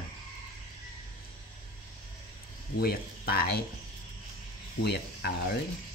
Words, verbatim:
việc tại việc ở